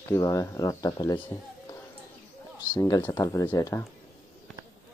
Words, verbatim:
কিভাবে রডটা ফেলেছে, সিঙ্গেল চাতাল ফেলেছে এটা।